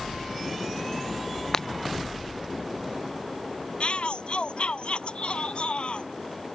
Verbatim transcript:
Ow! Ow! Ow! Ow! Ow! Ow!